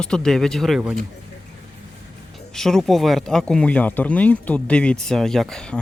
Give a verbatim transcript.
дев'яносто дев'ять гривень. Шуруповерт акумуляторний. Тут дивіться, як